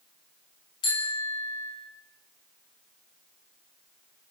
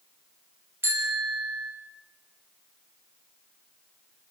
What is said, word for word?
(no speech)